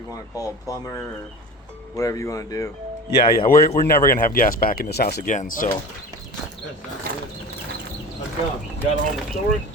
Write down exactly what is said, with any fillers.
You want to call a plumber or whatever you want to do. Yeah, yeah, we're we're never gonna have gas back in this house again. So. Okay. That sounds good. Let's go. Got all the storage?